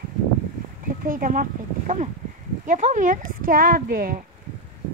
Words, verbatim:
Pepe'yi de mahvettik ama yapamıyoruz ki abi.